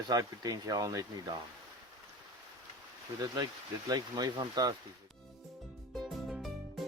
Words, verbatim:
is hypertensie al net nie daar. So dit lyk dit lyk vir my fantasties.